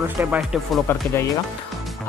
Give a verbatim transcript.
Step by step follow करके जाइएगा।